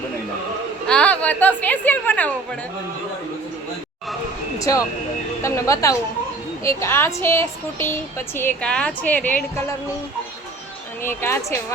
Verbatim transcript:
હા તો સ્પેશિયલ બનાવવો પડે. જો તમને બતાવું, એક આ છે સ્કૂટી, પછી એક આ છે રેડ કલરની, અને એક આ છે